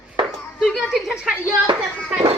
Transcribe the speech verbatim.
তুই কি তিনটা ছাড় ইয়া একটা ছাড়